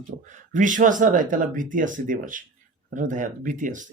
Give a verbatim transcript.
विश्वासात आहे, त्याला भीती असते देवाची, हृदयात भीती असते.